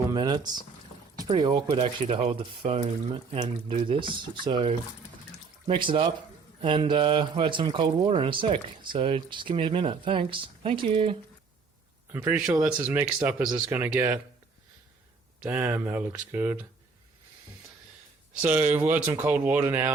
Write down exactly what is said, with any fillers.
minutes. It's pretty awkward actually to hold the foam and do this, so mix it up and uh, we'll add some cold water in a sec. So just give me a minute. Thanks. Thank you. I'm pretty sure that's as mixed up as it's going to get. Damn, that looks good. So we'll add some cold water now.